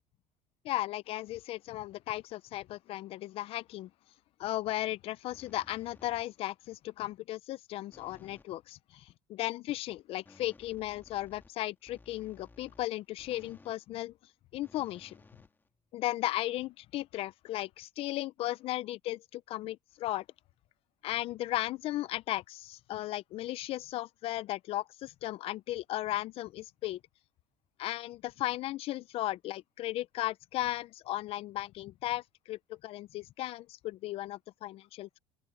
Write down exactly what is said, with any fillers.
Yeah, like as you said, some of the types of cybercrime, that is the hacking, uh, where it refers to the unauthorized access to computer systems or networks. Then phishing, like fake emails or website tricking uh, people into sharing personal information. Then the identity theft, like stealing personal details to commit fraud. And the ransom attacks, uh, like malicious software that locks system until a ransom is paid. And the financial fraud, like credit card scams, online banking theft, cryptocurrency scams, could be one of the financial.